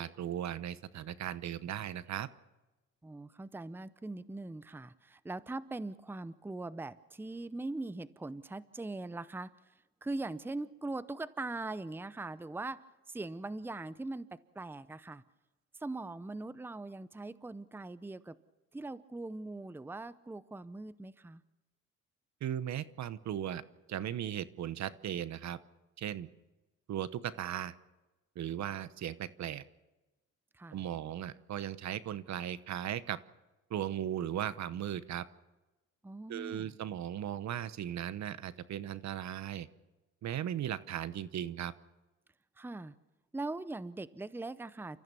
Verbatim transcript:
กลัวในสถานการณ์เดิมได้นะครับ อ๋อเข้าใจมากขึ้นนิดหนึ่งค่ะแล้วถ้าเป็นความกลัวแบบที่ไม่มีเหตุผลชัดเจนล่ะคะคืออย่างเช่นกลัวตุ๊กตาอย่างเงี้ยค่ะหรือว่าเสียงบางอย่างที่มันแปลกๆอะค่ะสมองมนุษย์เรายังใช้กลไกเดียวกับที่เรากลัวงูหรือว่ากลัวความมืดไหมคะคือแม้ความกลัวจะไม่มีเหตุผลชัดเจนนะครับ เช่นกลัวตุ๊กตาหรือว่าเสียงแปลกๆค่ะสมองอะก็ยังใช้กลไกคล้ายกับกลัวงูหรือว่าความมืดครับอ๋อคือสมองมองว่าสิ่งนั้นน่ะอาจจะเป็นอันตรายแม้ไม่มีหลักฐานจริงๆครับ ค่ะแล้วอย่างเด็กเล็กๆอะค่ะ